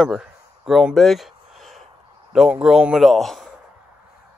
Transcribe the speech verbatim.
Remember, grow them big, don't grow them at all.